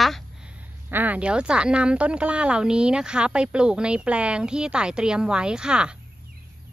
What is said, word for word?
อ่าเดี๋ยวจะนำต้นกล้าเหล่านี้นะคะไปปลูกในแปลงที่ต่ายเตรียมไว้ค่ะ